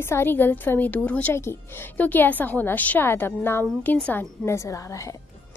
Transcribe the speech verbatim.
सारी गलतफहमी दूर हो जाएगी, क्योंकि ऐसा होना शायद अब नामुमकिन सा नजर आ रहा है।